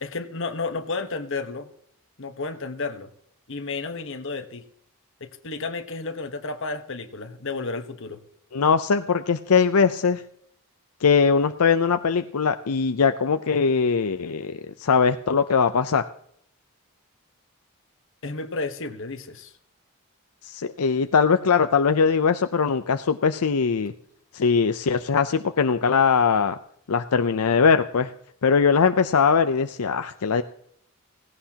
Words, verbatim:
Es que no, no, no puedo entenderlo. No puedo entenderlo. Y menos viniendo de ti. Explícame qué es lo que no te atrapa de las películas de Volver al Futuro. No sé, porque es que hay veces que uno está viendo una película y ya como que sabe esto lo que va a pasar. Es muy predecible, dices. Sí, y tal vez, claro, tal vez yo digo eso, pero nunca supe si, si, si eso es así porque nunca la, las terminé de ver, pues. Pero yo las empezaba a ver y decía, ah, que la...